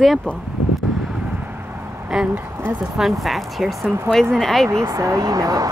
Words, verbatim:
example. And as a fun fact, here's some poison ivy, so you know it